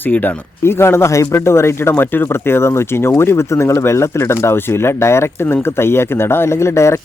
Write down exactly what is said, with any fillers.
സീഡാണ്. ഈ കാണുന്ന ഹൈബ്രിഡ് വെറൈറ്റിയുടെ മറ്റൊരു പ്രത്യേകത എന്ന് വെച്ച് കഴിഞ്ഞാൽ ഒരു വിത്ത് നിങ്ങൾ വെള്ളത്തിലിടേണ്ട ആവശ്യമില്ല. ഡയറക്റ്റ് നിങ്ങൾക്ക് തയ്യാക്കി നടാം, അല്ലെങ്കിൽ ഡയറക്റ്റ്